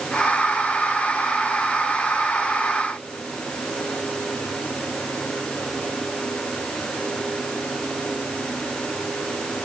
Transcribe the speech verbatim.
(no speech)